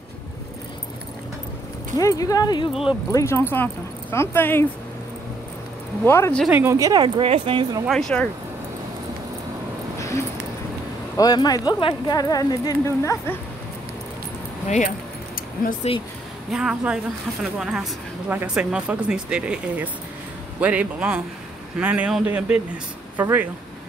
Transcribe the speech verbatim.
Yeah, you gotta use a little bleach on something. Some things, water just ain't gonna get out grass stains in a white shirt. Or it might look like it got it out and it didn't do nothing. But yeah, I'm gonna see y'all later. I'm finna go in the house. But like I say, motherfuckers need to stay their ass where they belong. Mind their own damn business. For real.